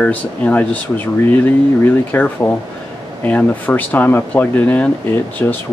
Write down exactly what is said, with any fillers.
and I just was really really careful, and the first time I plugged it in, it just